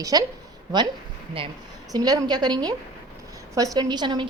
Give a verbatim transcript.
One name. Similar हम क्या करेंगे, फर्स्ट कंडीशन हमें